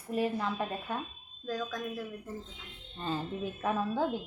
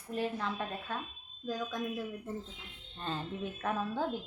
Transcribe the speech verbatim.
স্কুলের নামটা দেখা, বিবেকানন্দ বিদ্যানিকেতন। হ্যাঁ, বিবেকানন্দ